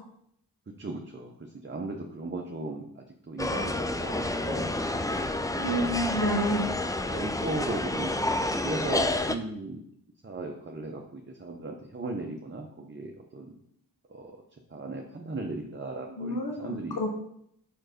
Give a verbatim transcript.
그쵸, 그쵸. 그래서 이제 아무래도 그런 거 좀 아직도 인식을 못하고 있어서 심사 역할을 해 갖고 이제 사람들한테 형을 내리거나 거기에 어떤 어 재판의 판단을 내린다라는 걸 음 사람들이 그렇